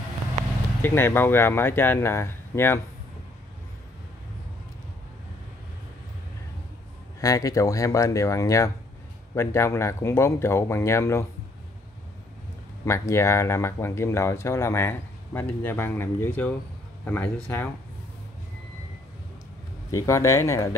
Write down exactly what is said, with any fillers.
Chiếc này bao gồm ở trên là nhôm, hai cái trụ hai bên đều bằng nhôm, bên trong là cũng bốn trụ bằng nhôm luôn. Mặt giờ là mặt bằng kim loại, số la mã Made in Japan nằm dưới số la mã số sáu. Chỉ có đế này là đế